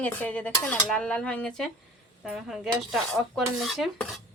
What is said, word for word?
গেছে, এই যে দেখছেন লাল লাল হয়ে গেছে। আমি এখন গ্যাসটা অফ করে নিচ্ছি।